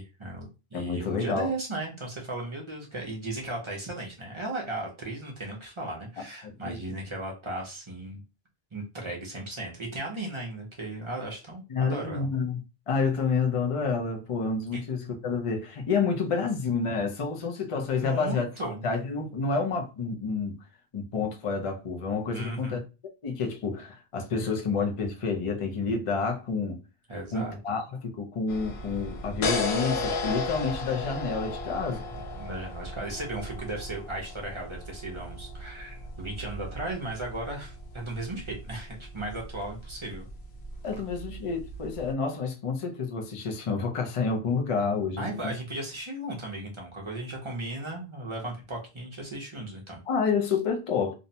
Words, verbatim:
É E muito hoje é legal. dessa, né? Então você fala, meu Deus, cara. E dizem que ela tá excelente, né? Ela, a atriz não tem nem o que falar, né? A Mas atriz. dizem que ela tá assim, entregue cem por cento. E tem a Nina ainda, que eu acho tão. Adoro ela. Ah, eu também adoro ela. Pô, é um dos E motivos que eu quero ver. E é muito Brasil, né? São, são situações, é baseado em fato muito. reais, não, não é uma, um, um um ponto fora da curva, é uma coisa que Uhum, acontece aqui, que é tipo, as pessoas que moram em periferia têm que lidar com, com o exato. tráfico, com, com a violência, tipo, literalmente da janela de casa. Da Acho que você vê um filme que deve ser. A história real deve ter sido há uns vinte anos atrás, mas agora é do mesmo jeito, né? É tipo, mais atual impossível. É do mesmo jeito. Pois é, nossa, mas com certeza vou assistir esse filme, eu vou caçar em algum lugar hoje, eu Ai, vou a gente podia assistir junto, amigo, então. Qualquer coisa a gente já combina, leva uma pipoquinha e a gente assiste juntos, então. Ah, eu super top.